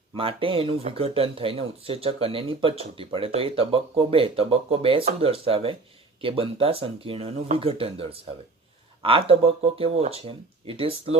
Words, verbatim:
માટે એનું વિઘટન થઈને ઉત્સેચક અને નિપજ છૂટી પડે. તો એ તબક્કો બે તબક્કો બે શું દર્શાવે કે બનતા સંકીર્ણનું વિઘટન દર્શાવે. આ તબક્કો કેવો છે? It is slow